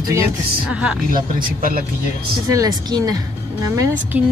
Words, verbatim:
Billetes. Ajá. Y la principal, la que llegas. Es en la esquina, en la mera esquina.